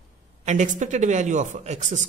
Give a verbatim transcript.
and expected value of x